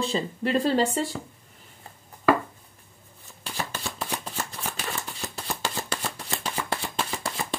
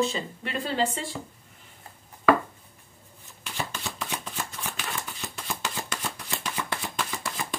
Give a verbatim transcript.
ocean. Beautiful message.